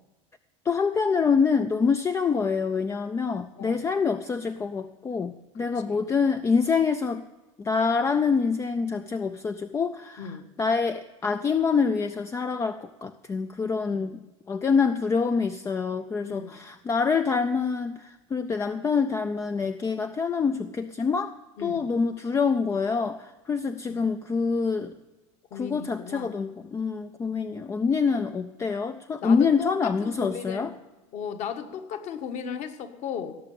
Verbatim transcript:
또 한편으로는 너무 싫은 거예요. 왜냐하면 내 삶이 없어질 것 같고, 내가 그치. 모든 인생에서 나라는 인생 자체가 없어지고, 음. 나의 아기만을 위해서 살아갈 것 같은 그런 막연한 두려움이 있어요. 그래서 음. 나를 닮은, 그리고 내 남편을 닮은 아기가 태어나면 좋겠지만, 또 음. 너무 두려운 거예요. 그래서 지금 그, 그거 자체가 고민이구나. 너무 음, 고민이에요. 언니는 어때요? 처, 나도 언니는 처음에 안 똑같은 무서웠어요? 고민을, 어, 나도 똑같은 고민을 했었고,